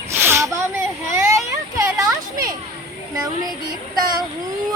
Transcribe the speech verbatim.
हवा में है या कैलाश में, मैं उन्हें देखता हूँ